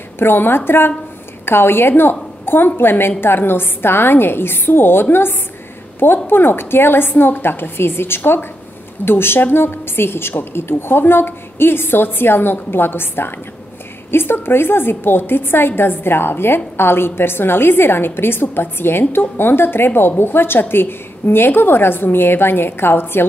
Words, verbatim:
promatra kao jedno komplementarno stanje i suodnos potpunog tjelesnog, dakle fizičkog, duševnog, psihičkog i duhovnog i socijalnog blagostanja. Iz tog proizlazi poticaj da zdravlje, ali i personalizirani pristup pacijentu onda treba obuhvaćati njegovo razumijevanje kao cjelovito